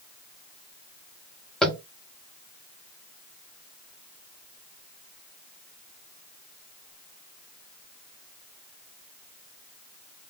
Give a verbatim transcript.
(no speech)